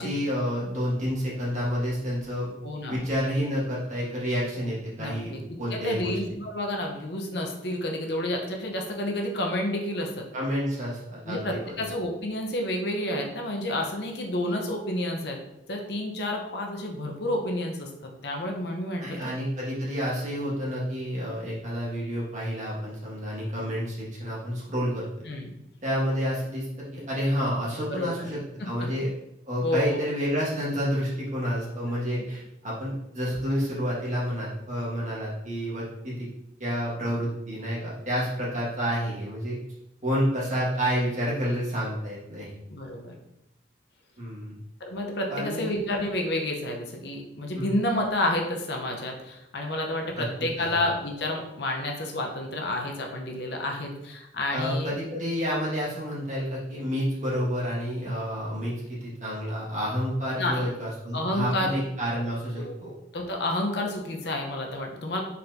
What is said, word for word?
की अ, दोन तीन सेकंदामध्येच त्यांचं हो ना. विचारही न करता एक रिएक्शन येते काही नक्कीच. इतक्या त्या कोणत्याही गोष्टीची. रील्सवर बघा ना, व्ह्यूज नसतील कधी-कधी एवढे त्याच्यापेक्षा जास्त कधी-कधी कमेंट देखील असतात. कमेंट्स असतात. म्हणजे अगदी प्रत्येकाचे बरोबर. ओपिनियन्स हे वेगवेगळे आहेत ना, म्हणजे असं नाही की दोनच ओपिनियन्स आहेत. तर तीन, चार, पाच असे भरपूर ओपिनियन्स असतात. त्यामुळे म्हणून मी म्हणते नाही की आणि कधी-कधी असंही होतं ना, की अ, एखादा व्हिडिओ पाहिला आपण समजा आणि कमेंट सेक्शन आपण स्क्रोल करतोय. हं. त्यामध्ये असं दिसतं, की अरे हां, असं पण असू बरोबर. शकतं का? म्हणजे अ, हो, हो. काहीतरी वेगळाच त्यांचा दृष्टिकोन असतो. म्हणजे आपण जसं तुम्ही सुरुवातीला म्हणात अ, म्हणालात, की व्यक्ती तितक्या प्रवृत्ती नाही का, त्याच प्रकारचा आहे हे. म्हणजे कोण कसा काय विचार करेल सांगता येत नाही. बरोबर. हं. तर मग ते प्रत्येकाचे आणि विचार हे वेगवेगळेच आहेत. जसं की म्हणजे हं, भिन्न मतं आहेतच समाजात आणि मला तर वाटतं नक्कीच प्रत्येकाला आहेत. विचार मांडण्याचं स्वातंत्र्य आहेच, आपण दिलेलं आहेच अ, आणि कधी-कधी यामध्ये असं म्हणता येईल का, की मीच बरोबर आणि अ, मीच किती चांगला अहंकार जो नाही. एक असतो, हा पण अहंकार एक कारण असू हो. शकतो. तो तर अहंकार चुकीचा आहे मला तर वाटतं. तुम्हाला